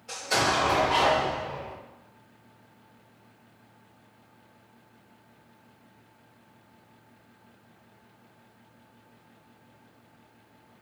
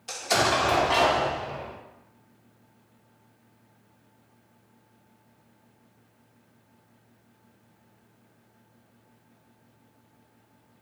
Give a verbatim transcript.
(no speech)